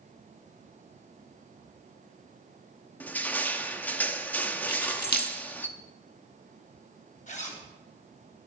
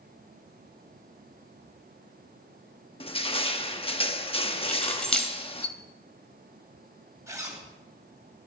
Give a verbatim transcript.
(no speech)